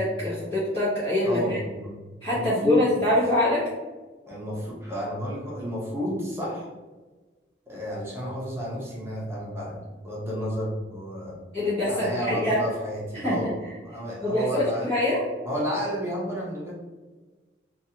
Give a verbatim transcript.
خطيبتك اي اه مكان، والله. حتى في يوم المفروض هتتعبي في عقلك. المفروض انا بقول لك المفروض صح. آه، علشان احافظ على نفسي ان انا اتعامل بعقل بغض النظر هو ايه اللي بيحصل في اي علاقة الحقيقة؟ في حياتي. اه ما هو بيحصلش في الحقيقة. هو العقل بيعبر عن اللي بيحصل.